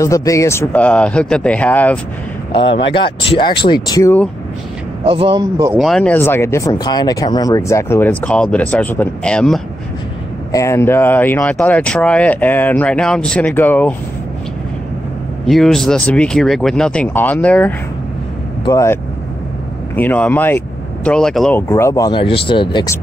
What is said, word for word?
This is the biggest uh, hook that they have. Um, I got two, actually two of them, but one is like a different kind. I can't remember exactly what it's called, but it starts with an M. And uh, you know, I thought I'd try it, and right now I'm just gonna go use the Sabiki rig with nothing on there. But you know, I might throw like a little grub on there just to experiment.